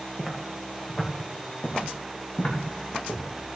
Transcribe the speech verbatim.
(no speech)